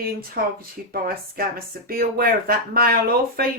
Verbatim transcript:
being targeted by a scammer, so be aware of that, male or female.